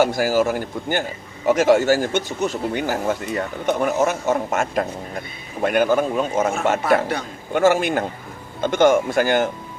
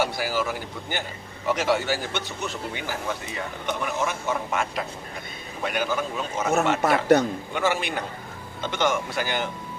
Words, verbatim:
misalnya orang nyebutnya, oke okay, kalau kita nyebut suku suku Minang pasti iya, tapi kalau orang orang Padang kan, kebanyakan orang bilang orang, orang Padang. Padang bukan orang Minang. Tapi kalau misalnya